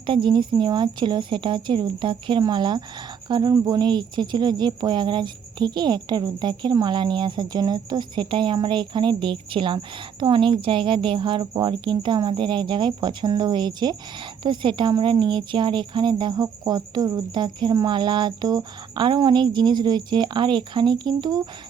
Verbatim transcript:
একটা জিনিস নেওয়ার ছিল, সেটা হচ্ছে রুদ্রাক্ষের মালা। কারণ বোনের ইচ্ছে ছিল যে প্রয়াগরাজ থেকে একটা রুদ্রাক্ষের মালা নিয়ে আসার জন্য, তো সেটাই আমরা এখানে দেখছিলাম। তো অনেক জায়গা দেখার পর কিন্তু আমাদের এক জায়গায় পছন্দ হয়েছে, তো সেটা আমরা নিয়েছি। আর এখানে দেখো কত রুদ্রাক্ষের মালা, তো আরও অনেক জিনিস রয়েছে। আর এখানে কিন্তু